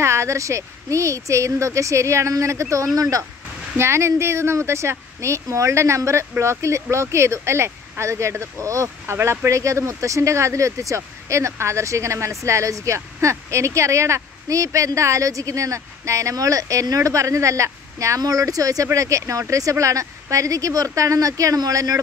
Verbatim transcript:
ആദർശേ, നീ ചെയ്യുന്നതൊക്കെ ശരിയാണെന്ന് നിനക്ക് തോന്നുന്നുണ്ടോ? ഞാൻ എന്ത് ചെയ്തു മുത്തശ്ശ? നീ മോളുടെ നമ്പർ ബ്ലോക്കിൽ ബ്ലോക്ക് ചെയ്തു അല്ലേ? അത് കേട്ടത് ഓ അവൾ അപ്പോഴേക്കും അത് മുത്തശ്ശൻ്റെ കാതിലും എത്തിച്ചോ എന്നും ആദർശ് ഇങ്ങനെ മനസ്സിലാലോചിക്കുക. എനിക്കറിയാടാ നീ ഇപ്പം എന്താ ആലോചിക്കുന്നതെന്ന്. നയനമോള് എന്നോട് പറഞ്ഞതല്ല, ഞാൻ മോളോട് ചോദിച്ചപ്പോഴൊക്കെ നോട്ട് റീച്ചബിളാണ്, പരിധിക്ക് പുറത്താണെന്നൊക്കെയാണ് മോൾ എന്നോട്